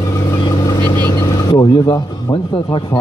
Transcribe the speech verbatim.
So, hier sagt Monster Truck